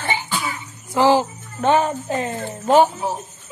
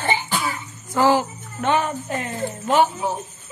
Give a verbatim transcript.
Sốt đó để bó